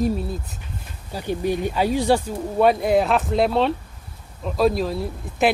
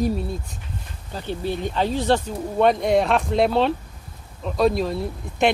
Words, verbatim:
minutes. I use just one uh, half lemon, onion, ten